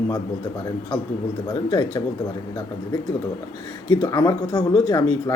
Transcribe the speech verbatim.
মাত বলতে পারেন, ফালতু বলতে পারেন, যা ইচ্ছা বলতে পারেন, এটা আপনাদের ব্যক্তিগত ব্যাপার। কিন্তু আমার কথা হলো যে আমি